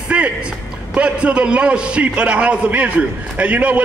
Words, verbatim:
sent but to the lost sheep of the house of Israel. And you know what